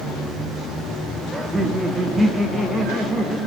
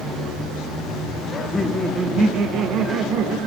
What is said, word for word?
(no speech)